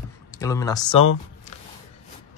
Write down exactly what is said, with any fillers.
iluminação.